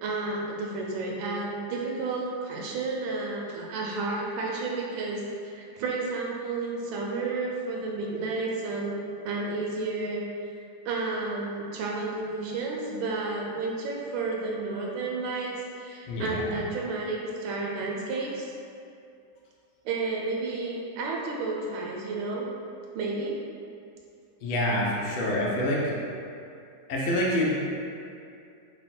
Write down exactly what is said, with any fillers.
Uh, a different, sorry, a difficult question, uh, a a hard question because, for example, in summer for the midnight sun and easier um travel conditions, but winter for the northern lights and Yeah. that dramatic star landscapes. And maybe I have to go twice, you know, maybe. Yeah, for sure. I feel like I feel like you